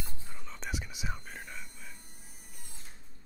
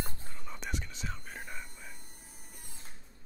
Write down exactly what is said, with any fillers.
I don't know if that's gonna sound good or not, but